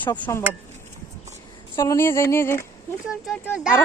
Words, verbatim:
সব সম্ভব। চলো নিয়ে যাই নিয়ে যাই।